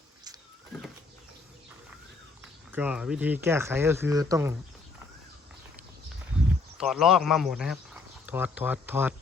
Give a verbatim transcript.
ก็วิธีแก้ไขก็คือต้องถอดล้อออกมาหมดนะครับถอดถอดถอด